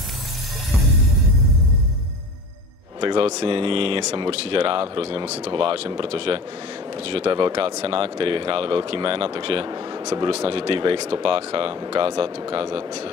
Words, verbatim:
Tak za ocenění jsem určitě rád, hrozně moc si toho vážím, protože, protože to je velká cena, který vyhráli velký jména, takže se budu snažit jít v jejich stopách a ukázat, ukázat